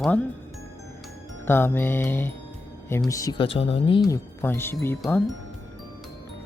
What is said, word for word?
원, 그 다음에 엠씨가 전원이 육 번, 십이 번,